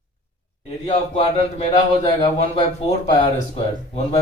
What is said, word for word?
area of quadrant मेरा हो जाएगा one by four pi are square one by